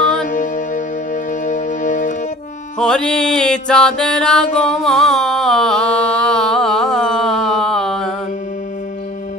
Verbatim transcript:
হরি চাঁদের আগমন